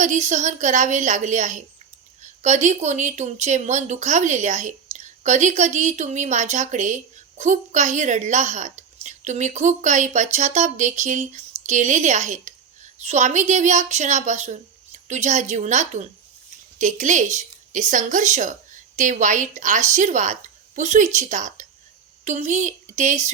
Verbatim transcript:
कधी सहन करावे लागले आहे, कधी कोणी तुमचे मन दुखावलेले आहे, कधी कधी तुम्ही माझ्याकडे खूप काही रडला आहात, तुम्ही खूप काही पश्चाताप देखील केलेले आहेत. स्वामीदेव या क्षणापासून तुझ्या जीवनातून ते क्लेश, ते संघर्ष, ते वाईट आशीर्वाद पुसू इच्छितात. तुम्ही ते